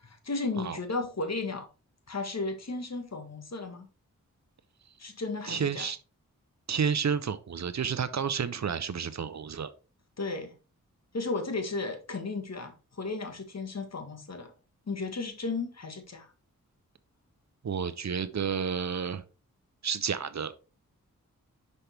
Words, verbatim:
就是你觉哦，得火烈鸟它是天生粉红色的吗？是真的还是天是假的？天生粉红色，就是它刚生出来是不是粉红色？对，就是我这里是肯定句啊，火烈鸟是天生粉红色的，你觉得这是真还是假？我觉得是假的。